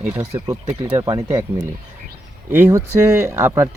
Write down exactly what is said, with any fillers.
এটা হচ্ছে প্রত্যেক লিটার পানিতে এক মিলি। এই হচ্ছে আপনার